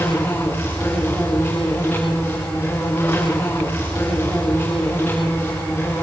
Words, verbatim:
(no speech)